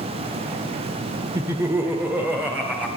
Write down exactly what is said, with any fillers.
(no speech)